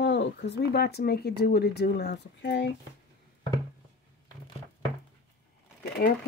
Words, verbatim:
Oh, because we about to make it do what it do, loves, okay? The airplane.